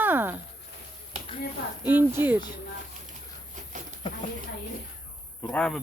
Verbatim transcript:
Ha. İncir. Dur abi.